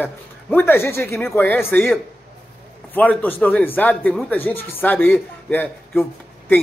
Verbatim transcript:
Muita gente aí que me conhece aí, fora de torcida organizada, tem muita gente que sabe aí, né, que eu